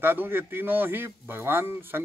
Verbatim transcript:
बता दूं कि तीनों ही भगवान